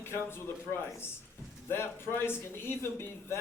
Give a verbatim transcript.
comes with a price. That price can even be